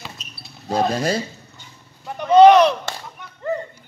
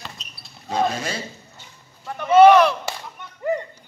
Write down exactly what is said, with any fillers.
Dua jam eh?